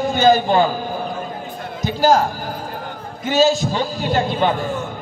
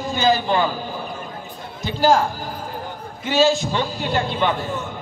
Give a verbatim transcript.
ক্রিয়াই বল, ঠিক না? ক্রিয়ায় শক্তিটা কিভাবে?